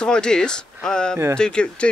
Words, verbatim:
The idea is, um, yeah. do give do.